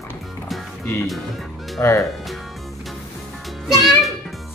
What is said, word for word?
一、二。